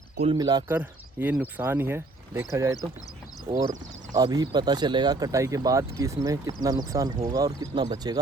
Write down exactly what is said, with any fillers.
कुल मिलाकर ये नुकसान ही है देखा जाए तो, और अभी पता चलेगा कटाई के बाद कि इसमें कितना नुकसान होगा और कितना बचेगा।